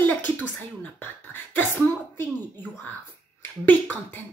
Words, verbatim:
Kila kitu sahi unapata. The small thing you have. Be content.